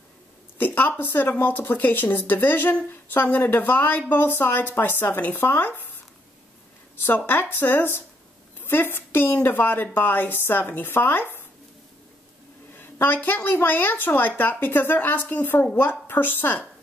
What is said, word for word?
The opposite of multiplication is division, so I'm going to divide both sides by seventy-five. So x is fifteen divided by seventy-five. Now I can't leave my answer like that because they're asking for what percent.